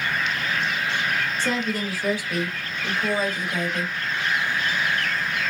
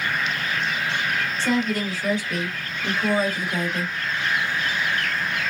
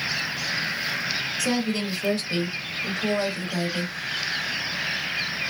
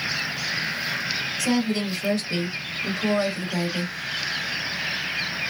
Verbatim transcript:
Set everything to first speed and pour over the gravy.